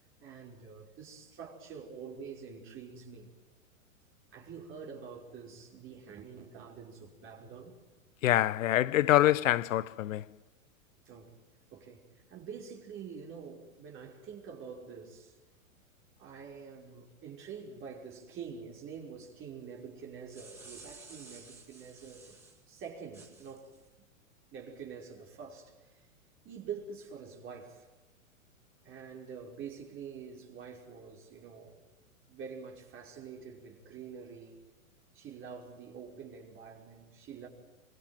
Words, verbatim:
And uh, this structure always intrigues me. Have you heard about this, the Hanging Gardens of Babylon? Yeah, yeah, it, it always stands out for me. Oh, okay. And basically, you know, when I think about this, I am intrigued by this king. His name was King Nebuchadnezzar. He was actually Nebuchadnezzar second, not Nebuchadnezzar the first. He built this for his wife, and uh, basically his wife was, you know, very much fascinated with greenery. She loved the open environment. She loved